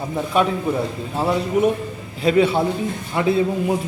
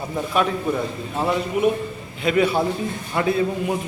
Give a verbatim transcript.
আপনার কাটিং করে আসবে। আদার্সগুলো হেভি হালি হাডি এবং মজবুত।